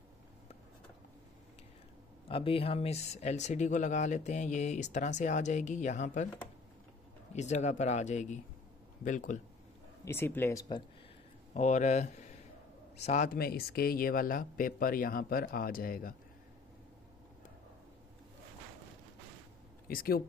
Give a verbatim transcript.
अभी हम इस एलसीडी को लगा लेते हैं। ये इस तरह से आ जाएगी, यहाँ पर इस जगह पर आ जाएगी, बिल्कुल इसी प्लेस पर, और साथ में इसके ये वाला पेपर यहाँ पर आ जाएगा। इसके ऊपर